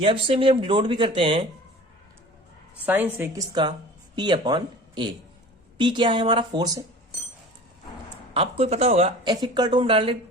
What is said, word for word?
या फिर हम डिनोट भी करते हैं साइन से किसका, P अपॉन ए। P क्या है हमारा, फोर्स है। आपको पता होगा F इक्वल टू हम डायरेक्ट